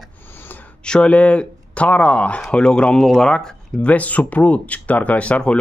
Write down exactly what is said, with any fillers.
Şöyle Tara hologramlı olarak ve Sprout çıktı arkadaşlar.